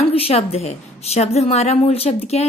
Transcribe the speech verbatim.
अंग शब्द है। शब्द हमारा मूल शब्द क्या है?